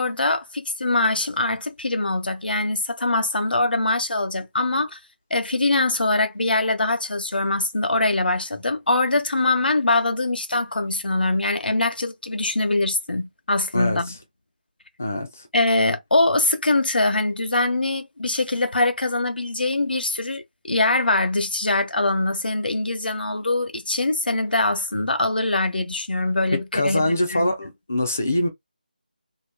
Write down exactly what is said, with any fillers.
Orada fix bir maaşım artı prim olacak. Yani satamazsam da orada maaş alacağım. Ama e, freelance olarak bir yerle daha çalışıyorum aslında. Orayla başladım. Orada tamamen bağladığım işten komisyon alıyorum. Yani emlakçılık gibi düşünebilirsin aslında. Evet. Evet. Ee, o sıkıntı, hani düzenli bir şekilde para kazanabileceğin bir sürü yer var dış ticaret alanında. Senin de İngilizcen olduğu için seni de aslında alırlar diye düşünüyorum böyle bir Peki kariyer kazancı hedeflerinde. falan nasıl, iyi mi?